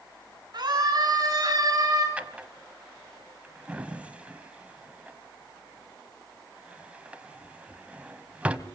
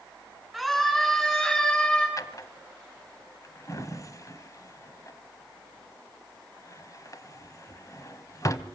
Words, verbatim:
(no speech)